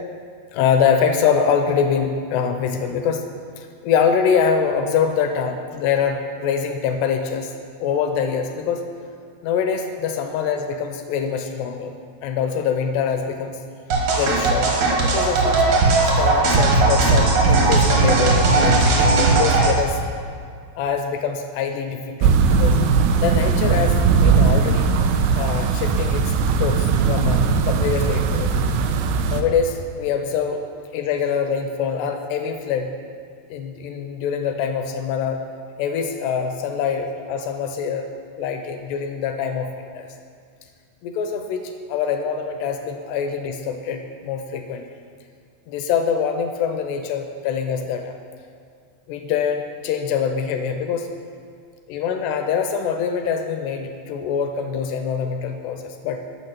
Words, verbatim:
uh, the effects have already been uh, visible because we already have observed that uh, there are rising temperatures over the years because nowadays the summer has becomes very much longer and also the winter has becomes very short because of which storms and floods are increasing level and meeting those levels has becomes highly difficult because the nature has been already uh, shifting its course from uh, the previous day. Nowadays, we observe irregular rainfall or heavy flood in, in during the time of summer or heavy uh, sunlight or summer se- light during the time of winters. Because of which our environment has been highly disrupted more frequent. These are the warning from the nature telling us that uh, we can change our behavior because even uh, there are some agreement has been made to overcome those environmental causes, but